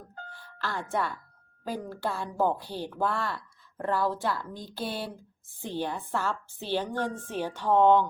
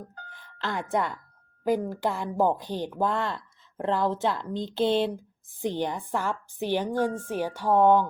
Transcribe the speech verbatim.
อาจจะเป็นการบอกเหตุว่าเราจะมีเกณฑ์เสียทรัพย์เสียเงินเสียทอง